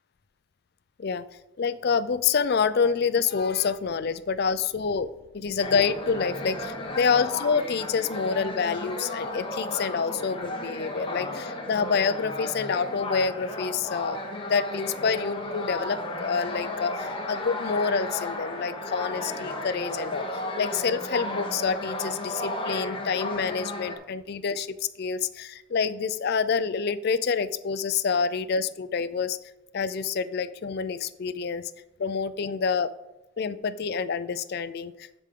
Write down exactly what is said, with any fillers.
Yeah, like uh, books are not only the source of knowledge, but also it is a guide to life. Like they also teach us moral values and ethics and also good behavior. Like the biographies and autobiographies uh, that inspire you to develop uh, like uh, a good morals in them, like honesty, courage, and all. Like self-help books uh, teaches discipline, time management, and leadership skills. Like this, other literature exposes uh, readers to diverse, as you said, like human experience, promoting the empathy and understanding.